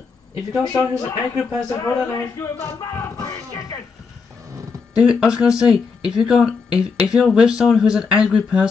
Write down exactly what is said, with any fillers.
If you don't start, here's an angry person. Hold on. Dude, I was gonna say, if you go, if if you're with someone who's an angry person.